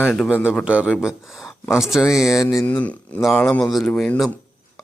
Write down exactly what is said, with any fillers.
ആയിട്ട് ബന്ധപ്പെട്ട അറിയിപ്പ്. മാസ്റ്റർ ഞാൻ ഇന്നും നാളെ മുതൽ വീണ്ടും